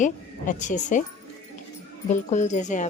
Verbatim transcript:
अच्छे से, बिल्कुल जैसे आप